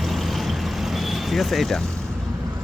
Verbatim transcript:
ঠিক আছে, এটা